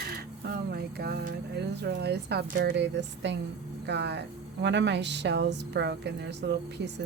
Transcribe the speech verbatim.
Oh my god, I just realized how dirty this thing got. One of my shells broke and there's little pieces